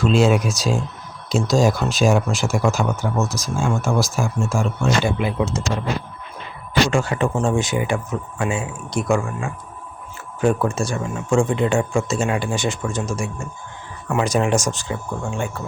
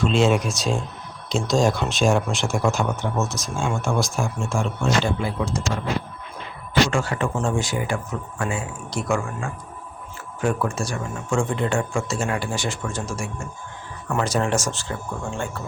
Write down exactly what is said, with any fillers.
ঝুলিয়ে রেখেছে, কিন্তু এখন সে আর আপনার সাথে কথাবার্তা বলতেছে না। এমন অবস্থায় আপনি তার উপর এটা অ্যাপ্লাই করতে পারবেন। ছোটোখাটো কোনো বিষয়ে এটা মানে কী করবেন না, প্রয়োগ করতে যাবেন না। পুরো ভিডিওটা প্রত্যেকে না টেনে শেষ পর্যন্ত দেখবেন। আমার চ্যানেলটা সাবস্ক্রাইব করবেন, লাইক করবেন।